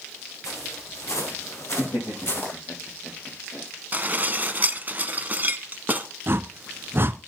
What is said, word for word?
(no speech)